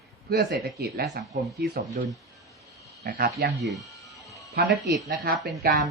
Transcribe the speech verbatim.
เพื่อเศรษฐกิจและสังคมที่สมดุลนะครับยั่งยืนภารกิจนะครับเป็นการ